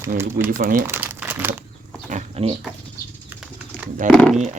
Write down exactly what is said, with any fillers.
นี่ลูกปืนอยู่ฝั่งนี้นะครับอ่ะอันนี้ได้ตรงนี้